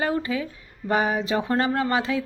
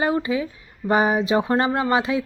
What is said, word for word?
উঠে বা যখন আমরা মাথায়